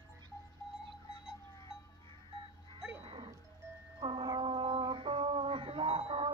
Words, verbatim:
Oh, oh,